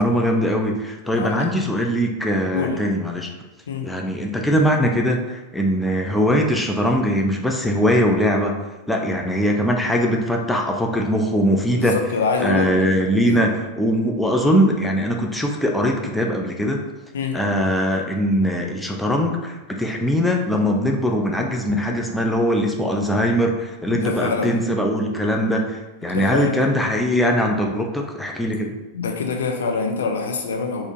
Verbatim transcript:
معلومة جامدة أوي. طيب أنا عندي سؤال ليك آه، إمم، تاني معلش، إمم، يعني أنت كده معنى كده إن هواية الشطرنج هي مش بس هواية ولعبة، لأ يعني هي كمان حاجة بتفتح آفاق المخ ومفيدة بالضبط كده، عالية جدًا. آآ لينا، وم وأظن يعني أنا كنت شُفت قريت كتاب قبل كده إمم، آآ إن الشطرنج بتحمينا لمّا بنكبر وبنعجز من حاجة اسمها اللي هو اللي اسمه ألزهايمر، اللي أنت بقى جميل أوي، بتنسى بقى والكلام ده، يعني هل جميل. الكلام ده حقيقي يعني عن تجربتك؟ احكِ لي كده. ده كده، كده فعلًا، يعني أنت لو لاحظت دايمًا أو